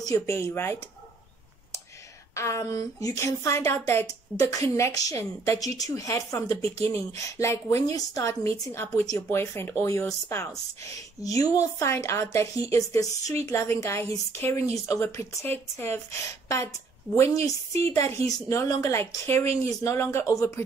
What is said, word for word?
your bae, right? Um, you can find out that the connection that you two had from the beginning, like when you start meeting up with your boyfriend or your spouse, you will find out that he is this sweet, loving guy. He's caring, he's overprotective. But when you see that he's no longer like caring, he's no longer overprotective,